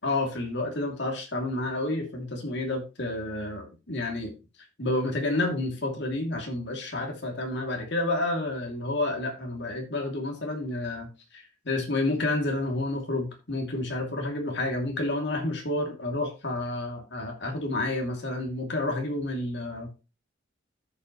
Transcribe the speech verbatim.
آه، في الوقت ده ما بتعرفش تتعامل معاه أوي، فأنت اسمه إيه ده، بت يعني بابقى متجنّبه من الفترة دي عشان ما ابقاش عارف أتعامل معاه، بعد كده بقى اللي هو لأ، أنا بقيت باخده مثلًا اسمه إيه، ممكن أنزل أنا وهو نخرج، ممكن مش عارف أروح أجيب له حاجة، ممكن لو أنا رايح مشوار أروح أ آخده معايا مثلًا، ممكن أروح أجيبه من ال